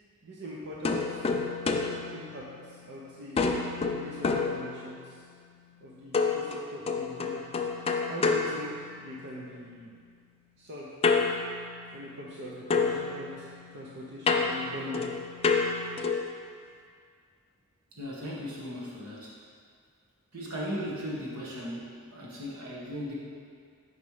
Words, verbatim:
This important impacts, I would say, these are functions of the concept of the how they can be solved when it comes to transportation and economy. Yeah, thank you so much for that. Please, can you repeat the question? I think I didn't